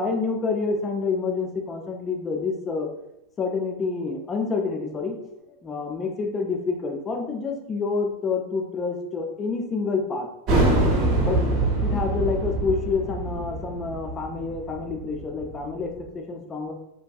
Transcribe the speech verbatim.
find new careers and emergency constantly. The, this uh, certainty, uncertainty, sorry, uh, makes it uh, difficult for the just youth uh, to trust uh, any single path. But it has uh, like a social and uh, some uh, family family pressure, like family expectations stronger